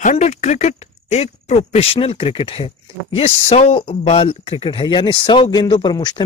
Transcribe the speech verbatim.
hundred cricket एक professional cricket है, ये सौ बाल क्रिकेट है, यानी सौ गेंदों पर मुश्तमिल